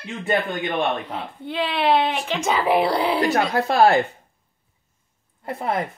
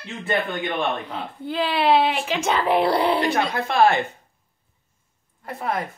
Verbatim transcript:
You definitely get a lollipop. Yay! Good job, Aylin! Good job. High five. High five.